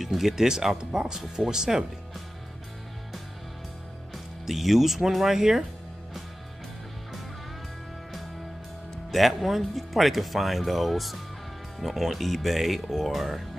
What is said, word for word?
You can get this out the box for four seventy. The used one right here, that one, you probably can find those, you know, on eBay or